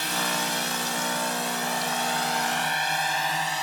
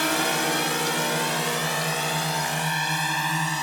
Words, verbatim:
(no speech)